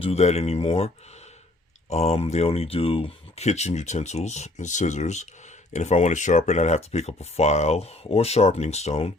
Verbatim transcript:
do that anymore. Um, they only do kitchen utensils and scissors. And if I want to sharpen, I'd have to pick up a file or a sharpening stone.